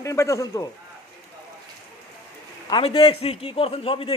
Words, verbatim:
পাইতেছেন তো, আমি দেখছি কি করছেন সবই দেখছি।